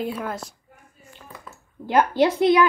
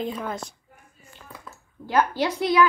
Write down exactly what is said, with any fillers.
играть. Я, если я